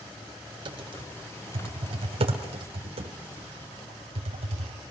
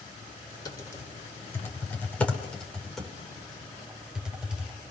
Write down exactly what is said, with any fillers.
(no speech)